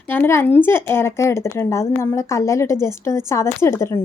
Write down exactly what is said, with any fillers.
ഞാനൊരു അഞ്ച് ഏലക്ക എടുത്തിട്ടുണ്ട്. അത് നമ്മൾ കല്ലിലിട്ട് ജസ്റ്റ് ഒന്ന് ചതച്ചെടുത്തിട്ടുണ്ട്.